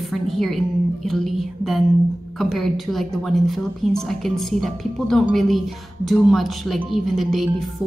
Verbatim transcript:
different here in Italy than compared to like the one in the Philippines. I can see that people don't really do much like even the day before